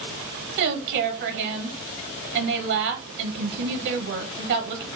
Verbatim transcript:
to care for him, and they laughed and continued their work without looking